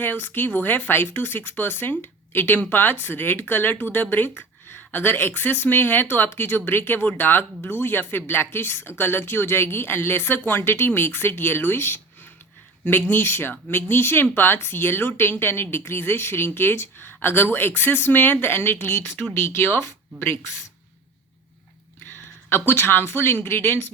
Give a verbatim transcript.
है उसकी वो है five to six percent. It imparts red colour to the brick. अगर एक्सेस में है तो आपकी जो ब्रिक है वो डार्क ब्लू या फिर ब्लैकिश कलर की हो जाएगी। And lesser quantity makes it yellowish. Magnesia magnesia imparts yellow tent and it decreases shrinkage. अगर वो एक्सेस में है and it leads to DK of BRICS. अब कुछ हार्मफुल इंग्रेडिएंट्स